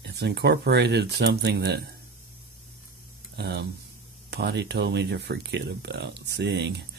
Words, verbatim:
it's incorporated something that um, Potty told me to forget about seeing.